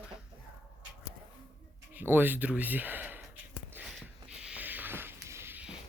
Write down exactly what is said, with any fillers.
Ось, друзі.